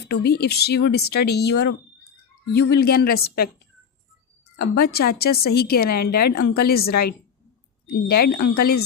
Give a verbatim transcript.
to be. If she would study, your you will gain respect. अब्बा चाचा सही कह रहे हैं. Dad uncle is right. Dad uncle is